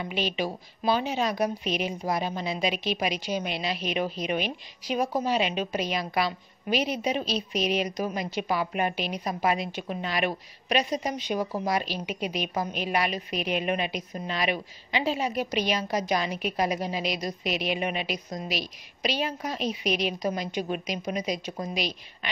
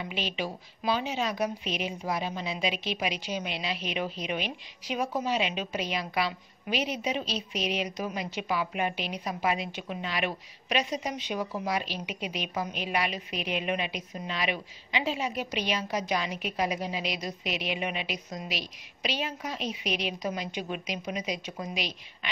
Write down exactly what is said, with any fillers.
Family two Mounaragam serial ద్వారా మనందరికీ పరిచయమైన hero heroine Shivakumar and Priyanka. వీరిద్దరూ ఈ సీరియల్తో మంచి పాపులారిటీని సంపాదించుకున్నారు. ప్రస్తుతం శివకుమార్ ఇంటికి దీపం ఇల్లాలు సీరియల్లో నటిస్తున్నారు. అండ్ అలాగే ప్రియాంక జానికి కలగనలేదు సీరియల్లో నటిస్తుంది. ప్రియాంక ఈ సీరియల్తో మంచి గుర్తింపును తెచ్చుకుంది.